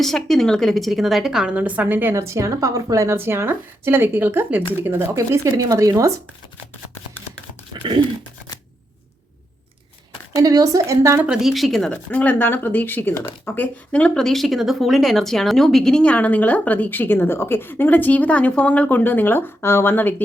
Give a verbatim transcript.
ശക്തി നിങ്ങൾക്ക് ലഭിച്ചിരിക്കുന്നതായിട്ട് കാണുന്നുണ്ട്. സണ്ണിൻ്റെ എനർജിയാണ്, പവർഫുൾ എനർജിയാണ് ചില വ്യക്തികൾക്ക് ലഭിച്ചിരിക്കുന്നത്. Okay, please get me mother universe. എൻ്റെ വ്യൂസ് എന്താണ് പ്രതീക്ഷിക്കുന്നത്? നിങ്ങൾ എന്താണ് പ്രതീക്ഷിക്കുന്നത്? ഓക്കെ, നിങ്ങൾ പ്രതീക്ഷിക്കുന്നത് ഫൂളിൻ്റെ എനർജിയാണ്. ന്യൂ ബിഗിനിങ് ആണ് നിങ്ങൾ പ്രതീക്ഷിക്കുന്നത്. ഓക്കെ, നിങ്ങളുടെ ജീവിത അനുഭവങ്ങൾ കൊണ്ട് നിങ്ങൾ വന്ന വ്യക്തി